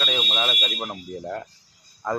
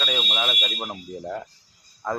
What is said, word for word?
சாக்கடையை உங்களால் சரி பண்ண முடியலை. அது